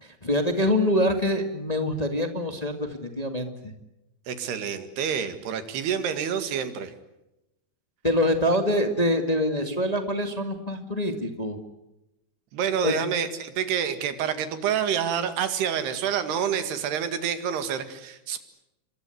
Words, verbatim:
Fíjate que es un lugar que me gustaría conocer definitivamente. Excelente. Por aquí bienvenido siempre. De los estados de, de- de Venezuela, ¿cuáles son los más turísticos? Bueno, Por déjame ejemplo, decirte que, que para que tú puedas viajar hacia Venezuela no necesariamente tienes que conocer